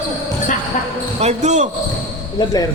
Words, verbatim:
five two. Ilan player?